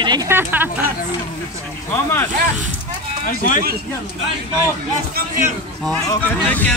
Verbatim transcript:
How much? Yes. Let's go. Let's come here. Okay, take care.